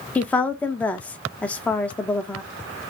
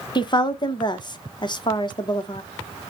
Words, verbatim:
He followed them thus, as far as the boulevard.